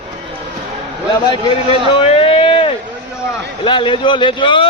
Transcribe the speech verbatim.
ભાઈ ઘેરી લેજો એ લેજો લેજો